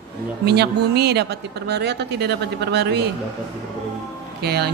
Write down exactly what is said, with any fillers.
Minyak, minyak bumi. bumi dapat diperbarui atau tidak dapat diperbarui? Dapat diperbarui. Oke,